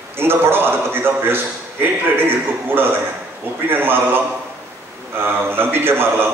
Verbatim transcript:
இந்த படம் அதை பற்றி தான் பேசும். ஹேட்ரேடே இருக்கக்கூடாதுங்க. ஒப்பீனியன் மாறலாம், நம்பிக்கை மாறலாம்,